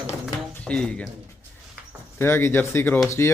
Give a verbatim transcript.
ਠੀਕ ਹੈ। ਤੇ ਆ ਕੀ ਜਰਸੀ ਕ੍ਰੋਸ ਦੀ